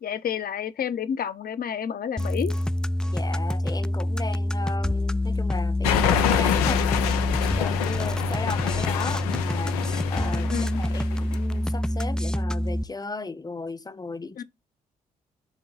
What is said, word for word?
Vậy thì lại thêm điểm cộng để mà em ở lại Mỹ. Dạ, thì em cũng đang, ơ, nói chung là bây giờ em cũng lên tới đâu hay tới đó, mà, ờ, chắc là Ừm. em cũng sắp xếp để mà về chơi, rồi xong rồi đi Ừm.